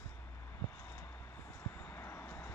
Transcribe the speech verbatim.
(no speech)